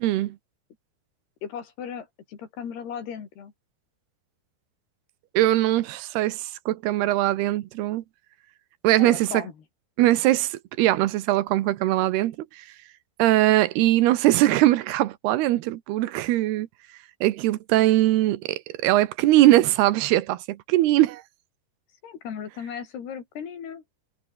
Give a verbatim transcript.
Hum. Eu posso pôr a tipo, a câmara lá dentro. Eu não sei se com a câmara lá dentro. Aliás, nem sei se, a... nem sei se. Yeah, não sei se ela come com a câmara lá dentro. Uh, e não sei se a câmara cabe lá dentro, porque aquilo tem. Ela é pequenina, sabes? A taça é pequenina. Sim, a câmara também é super pequenina.